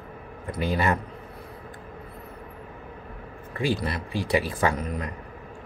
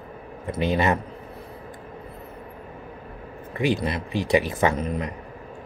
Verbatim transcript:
แบบนี้นะครับรีดนะครับรีดจากอีกฝั่งนึงมา